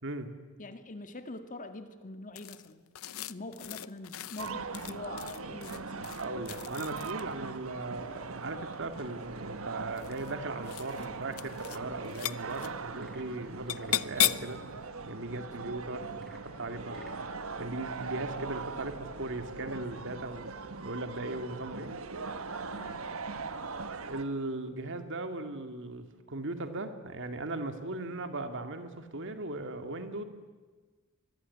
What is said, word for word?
امم يعني المشاكل الطارئة دي بتكون من نوع إيه مثلًا؟ موقف مثلًا موقف انفجار هاقول لك، وأنا مسؤول عن ال عارف أنت في ال أنت جاي داخل على المطار رايح تركب طيارة أو جاي من برّه، بتلاقي ضابط جنبك قاعد كده، جنبيه جهاز كمبيوتر بيحط عليه ب جنبيه جهاز كده بيحط عليه فوسفور يسكان الداتا ويقول لك ده إيه ونظام إيه. الجهاز ده والكمبيوتر ده يعني أنا المسؤول إن أنا ب باعمل له سوفت وير وwindow